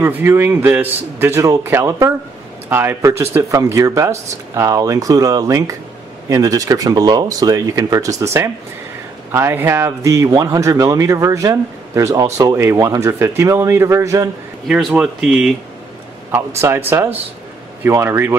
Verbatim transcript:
Reviewing this digital caliper. I purchased it from GearBest. I'll include a link in the description below so that you can purchase the same. I have the one hundred millimeter version. There's also a one hundred fifty millimeter version. Here's what the outside says if you want to read what